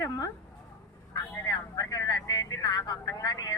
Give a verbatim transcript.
అమ్మా అంటే